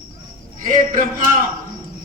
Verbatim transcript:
हे Brahma,